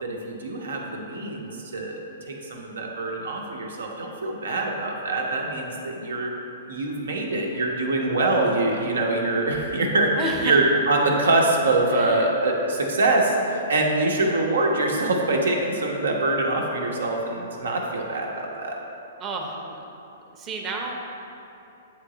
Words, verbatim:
But if you do have the means to take some of that burden off of yourself, don't feel bad about that. That means that you're you've made it. You're doing well. You you know, you're you're you're on the cusp of, uh, uh, success, and you should reward yourself by taking some of that burden off of yourself and to not feel bad about that. Oh, see now